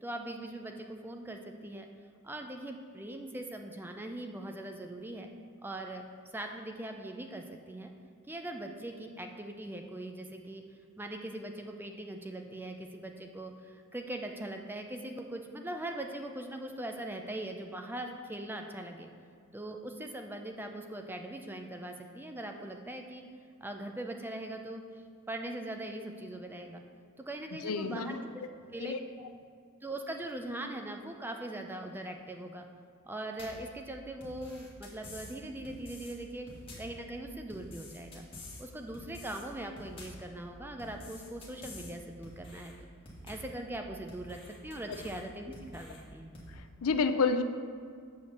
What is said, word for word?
तो आप बीच बीच में बच्चे को फ़ोन कर सकती हैं। और देखिए प्रेम से समझाना ही बहुत ज़्यादा ज़रूरी है। और साथ में देखिए आप ये भी कर सकती हैं कि अगर बच्चे की एक्टिविटी है कोई, जैसे कि माने किसी बच्चे को पेंटिंग अच्छी लगती है, किसी बच्चे को क्रिकेट अच्छा लगता है, किसी को कुछ, मतलब हर बच्चे को कुछ ना कुछ तो ऐसा रहता ही है जो बाहर खेलना अच्छा लगे, तो उससे संबंधित आप उसको एकेडमी ज्वाइन करवा सकती हैं। अगर आपको लगता है कि घर पे बच्चा रहेगा तो पढ़ने से ज़्यादा इन्हीं सब चीज़ों में रहेगा, तो कहीं ना कहीं जब वो जी, बाहर खेले तो उसका जो रुझान है ना वो काफ़ी ज़्यादा उधर एक्टिव होगा। और इसके चलते वो मतलब धीरे धीरे धीरे धीरे देखिए कहीं ना कहीं उससे दूर भी हो जाएगा। उसको दूसरे कामों में आपको इंगेज करना होगा अगर आपको उसको सोशल मीडिया से दूर करना है तो। ऐसे करके आप उसे दूर रख सकती हैं और अच्छी आदतें भी सिखा सकती हैं। जी बिल्कुल।